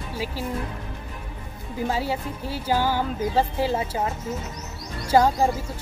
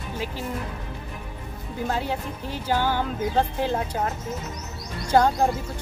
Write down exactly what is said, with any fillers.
लेकिन बीमारी ऐसी थी जहाँ हम बेबस थे, लाचार थे, चाह कर भी कुछ